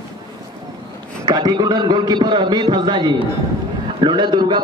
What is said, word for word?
काठीकुंडन goalkeeper Amit हसदाजी Lone Durga